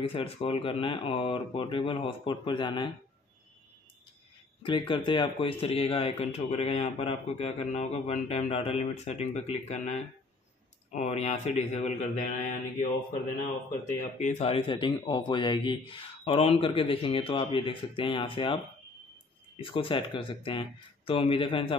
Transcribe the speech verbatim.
Side scroll करना है और पोर्टेबल हॉटस्पॉट पर जाना है। क्लिक करते ही आपको इस तरीके का आइकन शो करेगा। यहाँ पर आपको क्या करना होगा, one time data limit setting पर क्लिक करना है और यहाँ से डिसेबल कर देना है, यानी कि ऑफ़ कर देना है। ऑफ़ करते ही आपकी ये सारी सेटिंग ऑफ हो जाएगी। और ऑन करके देखेंगे तो आप ये देख सकते हैं, यहाँ से आप इसको सेट कर सकते हैं। तो उम्मीद है फ्रेंड्स